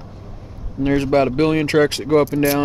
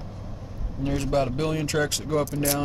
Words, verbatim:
And there's about a billion trucks that go up and down.